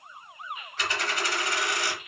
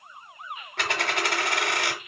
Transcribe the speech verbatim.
(no speech)